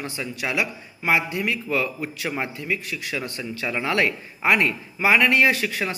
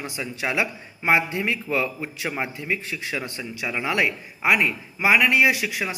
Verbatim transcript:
संचालक माध्यमिक व उच्च माध्यमिक शिक्षण संचालनालय आणि माननीय शिक्षण